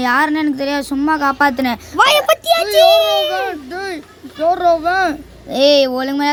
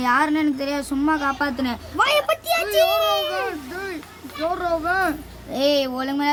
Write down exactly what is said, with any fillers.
யாருன்னு எனக்கு தெரியாது, சும்மா காப்பாத்தினேன். ஏய் ஒழுங்கு